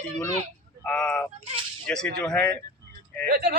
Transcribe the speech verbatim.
कि वो लोग जैसे जो है